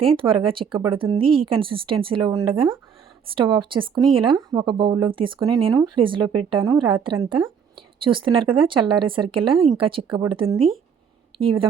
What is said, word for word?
వేస్తే త్వరగా చిక్కబడుతుంది. ఈ కన్సిస్టెన్సీలో ఉండగా స్టవ్ ఆఫ్ చేసుకుని ఇలా ఒక బౌల్లోకి తీసుకుని నేను ఫ్రిడ్జ్లో పెట్టాను రాత్రంతా. చూస్తున్నారు కదా, చల్లారేసరికి ఇలా ఇంకా చిక్కబడుతుంది. ఈ విధంగా